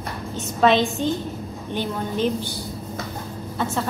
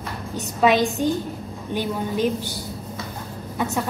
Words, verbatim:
spicy lemon leaves at saka